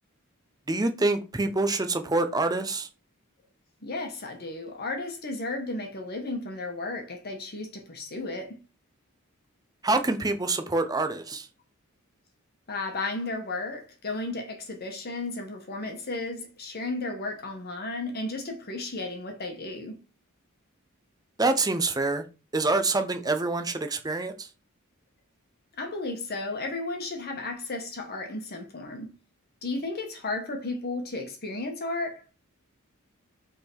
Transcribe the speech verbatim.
Do you think people should support artists? Yes, I do. Artists deserve to make a living from their work if they choose to pursue it. How can people support artists? By buying their work, going to exhibitions and performances, sharing their work online, and just appreciating what they do. That seems fair. Is art something everyone should experience? I believe so. Everyone should have access to art in some form. Do you think it's hard for people to experience art?